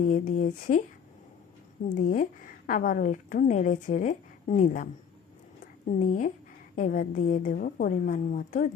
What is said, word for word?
দিয়ে দিয়েছি, দিয়ে আবারও একটু নেড়ে চেড়ে নিলাম। নিয়ে এবার দিয়ে দেব পরিমাণ মতো